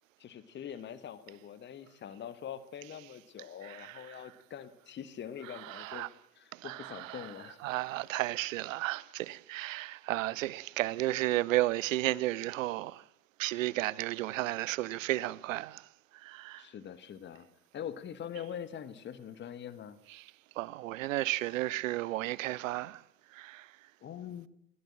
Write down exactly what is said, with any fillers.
就是其实也蛮想回国，但一想到说要飞那么久，然后要干提行李干嘛，就就不想动了。啊，太是了，这啊这感觉就是没有新鲜劲儿之后，疲惫感就涌上来的速度就非常快了。是的，是的。哎，我可以方便问一下你学什么专业吗？啊，我现在学的是网页开发。哦。